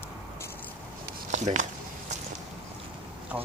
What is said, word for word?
네.